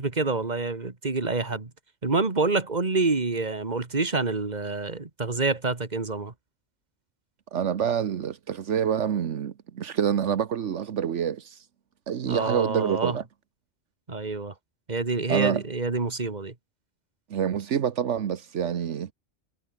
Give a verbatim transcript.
بكده والله، يعني بتيجي لاي حد. المهم بقول لك، قول لي، ما قلتليش عن ال- التغذيه بتاعتك، ايه نظامها؟ انا بقى التغذيه بقى م- مشكله ان انا باكل اخضر ويابس، اي حاجه قدامي باكلها. اه، ايوه، هي دي هي انا دي هي دي مصيبه دي. هي مصيبه طبعا، بس يعني